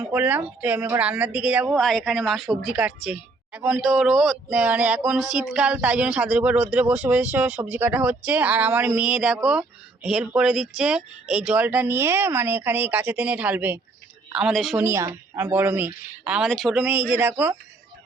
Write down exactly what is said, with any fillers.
করলাম তো আমি এখন রান্নার দিকে যাব। আর এখানে মা সবজি কাটছে। এখন তো রোদ, মানে এখন শীতকাল, তাই জন্য ছাদের উপর রোদ্রে বসে বসে সবজি কাটা হচ্ছে। আর আমার মেয়ে দেখো হেল্প করে দিচ্ছে। এই জলটা নিয়ে মানে এখানে গাছে টেনে ঢালবে আমাদের সোনিয়া, আমার বড় মেয়ে। আর আমাদের ছোটো মেয়ে এই যে দেখো